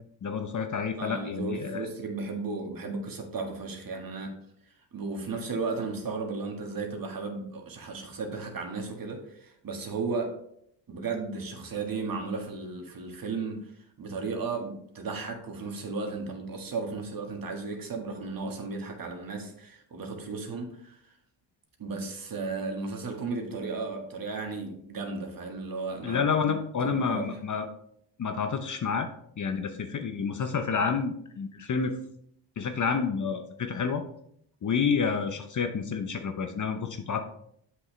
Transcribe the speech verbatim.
ده برضه اتفرّجت عليه، فلأ أنا ذا يعني آآ فورستريك باحبه باحب القصة بتاعته فشخ يعني أنا وفي نفس الوقت أنا مستغرب اللي هو أنت إزاي تبقى حابب شخ شخصية بتضحك على الناس وكده، بس هو بجد الشخصية دي معمولة في ال في الفيلم بطريقة تضحّك وفي نفس الوقت أنت متأثّر وفي نفس الوقت أنت عايزه يكسب رغم إن هو أصلًا بيضحك على الناس وبياخد فلوسهم، بس آه، المسلسل كوميدي بطريقة بطريقة يعني جامدة فاهم اللي هو لا، لا، أنا وأنا وأنا ما بضحك. ما ما تعاطفتش معاه يعني، بس الف المسلسل في العام، الفيلم ف بشكل عام آه، فكرته حلوة، والشخصية اتمثلت بشكل كويس، إنما ما كنتش متعاطف